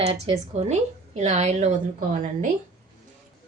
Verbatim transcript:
తయారు చేసుకొని ఇలా ఆయిల్లో వదులుకోవాలండి.